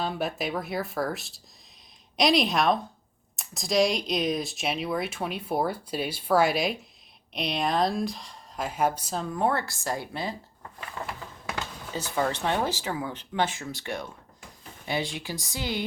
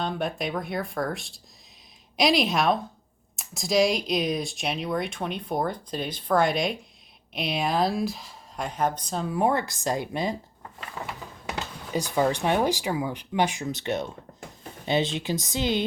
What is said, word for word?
um, but they were here first. Anyhow, today is January twenty-fourth. Today's Friday, and I have some more excitement as far as my oyster mushrooms go. As you can see,